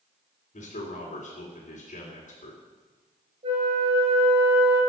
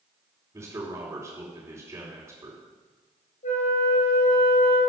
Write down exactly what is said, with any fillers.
Mister Roberts looked at his gem expert.